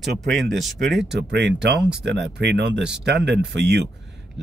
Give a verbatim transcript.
to pray in the Spirit, to pray in tongues, then I pray in understanding for you.